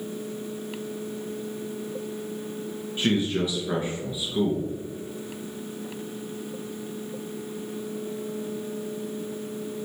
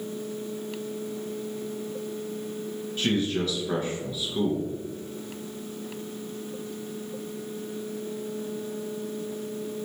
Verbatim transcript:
She's just fresh from school.